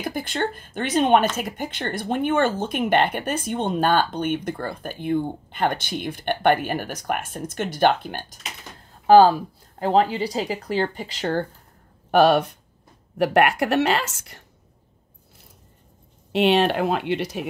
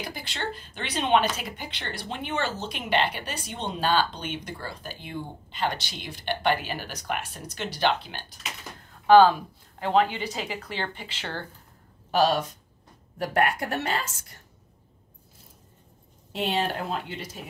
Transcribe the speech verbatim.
take a picture. The reason you want to take a picture is when you are looking back at this, you will not believe the growth that you have achieved by the end of this class, and it's good to document. Um, I want you to take a clear picture of the back of the mask, and I want you to take